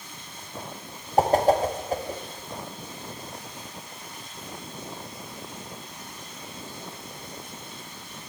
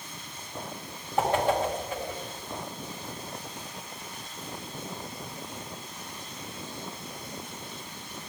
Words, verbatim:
(no speech)